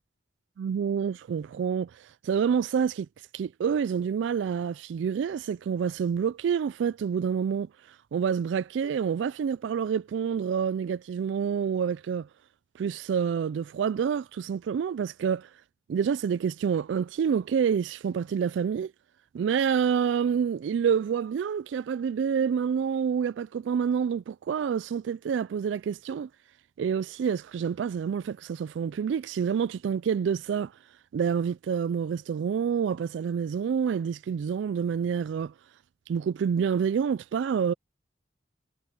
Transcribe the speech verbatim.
Mmh, je comprends. C'est vraiment ça, ce qui ce qui eux, ils ont du mal à figurer, c'est qu'on va se bloquer, en fait, au bout d'un moment. On va se braquer, on va finir par leur répondre, heu, négativement ou avec, heu, plus, heu, de froideur, tout simplement. Parce que, déjà, c'est des questions intimes, OK, ils font partie de la famille, mais hem, ils le voient bien qu'il y a pas de bébé maintenant ou il y a pas de copain maintenant, donc pourquoi, heu, s'entêter à poser la question? Et aussi, heu, ce que j'aime pas, c'est vraiment le fait que ça soit fait en public. Si vraiment tu t'inquiètes de ça, ben invite, heu, moi au restaurant, à passer à la maison et discutes-en de manière, heu, beaucoup plus bienveillante, pas, heu